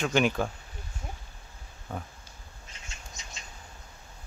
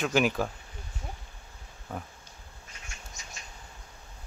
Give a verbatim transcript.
줄 거니까. 어.